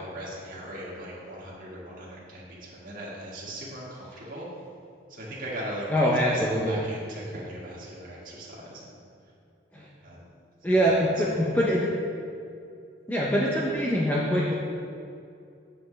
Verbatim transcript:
resting heart rate of like one hundred or one hundred ten beats per minute, and it's just super uncomfortable. So I think I gotta like Oh, really get back absolutely. into cardiovascular exercise and um, Yeah, it's a but it yeah, but it's amazing how quick